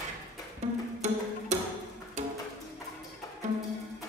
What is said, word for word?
(no speech)